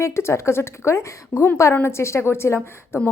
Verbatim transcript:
একটু চটকাচটকি করে ঘুম পাড়ানোর চেষ্টা করছিলাম। তো